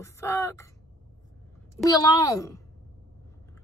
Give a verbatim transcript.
Fuck. Leave me alone.